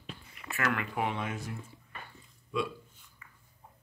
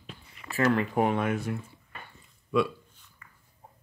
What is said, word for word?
extremely polarizing. But